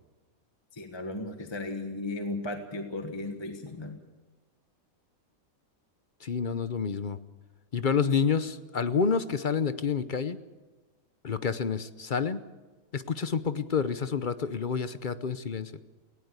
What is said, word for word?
Sí, no, lo mismo que estar ahí en un patio corriendo y sí, ¿no? Sí, no, no es lo mismo. Y veo a los niños, algunos que salen de aquí de mi calle, lo que hacen es, salen, escuchas un poquito de risas un rato y luego ya se queda todo en silencio.